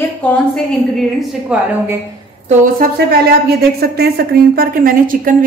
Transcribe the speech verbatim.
कौन से ingredients require होंगे। तो सबसे पहले आप ये देख सकते हैं स्क्रीन पर कि मैंने चिकन